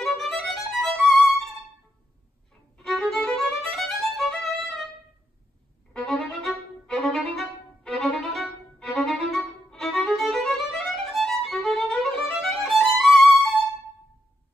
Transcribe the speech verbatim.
(no speech)